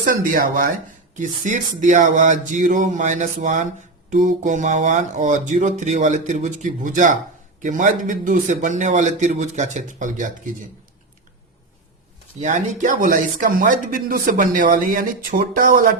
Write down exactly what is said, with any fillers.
Question दिया हुआ है कि शीर्ष दिया हुआ zero minus one two comma one और जीरो थ्री वाले त्रिभुज की भुजा के मध्य बिंदु से बनने वाले त्रिभुज का क्षेत्रफल ज्ञात कीजिए। यानी क्या बोला, इसका मध्य बिंदु से बनने वाले यानी छोटा वाला